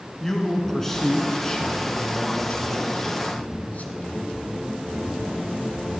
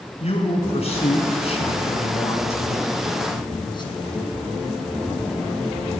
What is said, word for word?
You who pursue